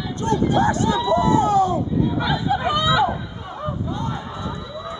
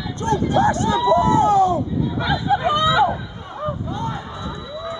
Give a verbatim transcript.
Joe, pass the ball! Pass the ball!